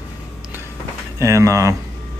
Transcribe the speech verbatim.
And uh,